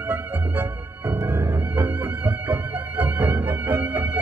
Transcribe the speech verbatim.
(no speech)